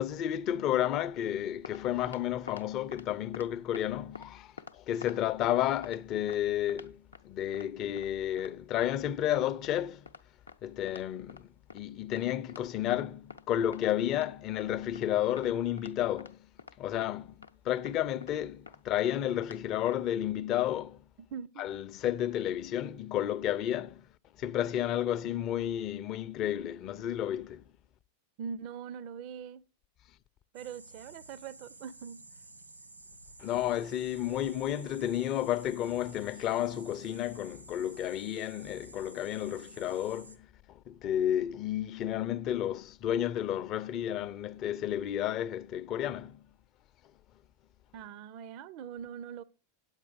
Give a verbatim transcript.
No sé si viste un programa que, que fue más o menos famoso, que también creo que es coreano, que se trataba este, de que traían siempre a dos chefs este, y, y tenían que cocinar con lo que había en el refrigerador de un invitado. O sea, prácticamente traían el refrigerador del invitado al set de televisión y con lo que había siempre hacían algo así muy, muy increíble. No sé si lo viste. No, no lo vi, pero chévere ese reto. No, es sí, muy, muy entretenido, aparte cómo este, mezclaban su cocina con, con lo que había en, eh, con lo que había en el refrigerador. Este, y generalmente los dueños de los refri eran este, celebridades este, coreanas. Ah, vea, no, no, no lo